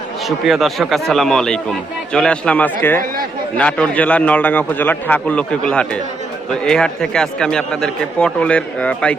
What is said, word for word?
সুপ্রিয় দর্শক আসসালামু আলাইকুম। চলে আসলাম আজকে নাটোর জেলার নলডাঙ্গা উপজেলার ঠাকুর লক্ষ্মীকুল হাটে। তো এই হাট থেকে আজকে আমি আপনাদেরকে পটলের পাইকারি